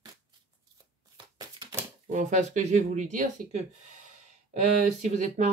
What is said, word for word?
Enfin, ce que j'ai voulu dire, c'est que euh, si vous êtes marié,